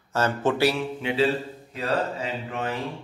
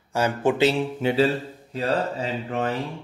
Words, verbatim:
I am putting needle here and drawing